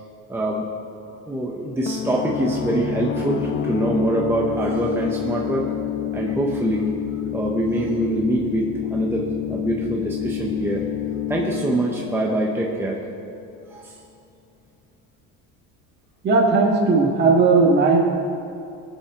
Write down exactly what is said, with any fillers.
Um, this topic is very helpful to know more about hard work and smart work, and hopefully uh, we may be able to meet with another uh, beautiful discussion here. Thank you so much. Bye bye. Take care. Yeah, thanks too. Have a nice